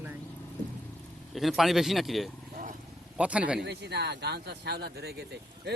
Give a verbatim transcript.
এখানে পানি বেশি নাকি রে? কতখানি পানি? বেশি না, গান তো শ্যাওলা ধরে গেছে।